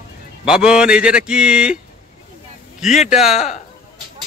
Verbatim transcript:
বাবন এই যে এটা কি কি এটা